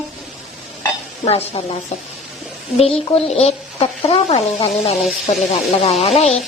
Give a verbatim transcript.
माशाल्लाह से बिल्कुल एक कतरा पानी का नहीं मैंने इसको लगाया ना, एक